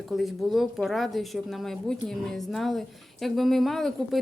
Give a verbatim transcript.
Колись було поради, щоб на майбутнє ми знали, якби ми мали купити